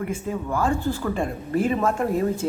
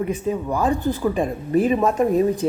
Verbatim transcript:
ఉపయోగిస్తే వారు చూసుకుంటారు, మీరు మాత్రం ఏమి చేయాలి.